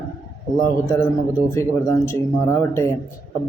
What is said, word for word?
അള്ളാഹു തആല നമുക്ക് തൗഫീഖ് പ്രദാനം ചെയ്യുമാറാവട്ടെ.